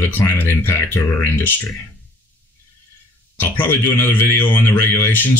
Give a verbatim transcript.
the climate impact of our industry. I'll probably do another video on the regulations